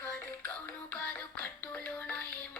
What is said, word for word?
కాదు కౌను కాదు కట్టులోన ఏమో